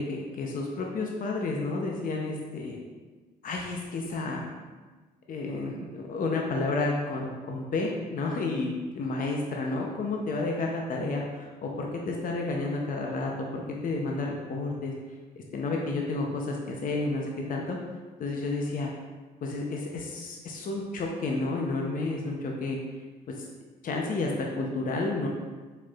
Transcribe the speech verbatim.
que que sus propios padres, ¿no? Decían, este: "Ay, es que esa", eh, una palabra con con P, ¿no? Y maestra, ¿no? "¿Cómo te va a dejar la tarea? O, ¿por qué te está regañando a cada rato? ¿Por qué te manda reportes? Este, ¿no ve que yo tengo cosas que hacer?", y no sé qué tanto. Entonces, yo decía: "Pues, es es es es un choque, ¿no? Enorme, es un choque, pues, chance y hasta cultural", ¿no?